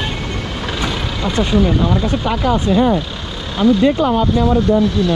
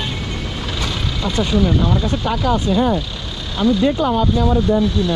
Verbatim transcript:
আচ্ছা শুনুন, আমার কাছে টাকা আছে, হ্যাঁ, আমি দেখলাম আপনি আমার দেন কিনা।